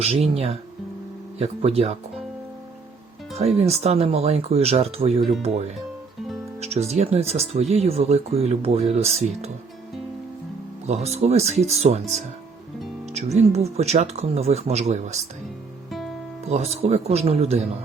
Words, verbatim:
служіння, як подяку. Хай він стане маленькою жертвою любові, що з'єднується з твоєю великою любов'ю до світу. Благослови схід сонця, щоб він був початком нових можливостей. Благослови кожну людину,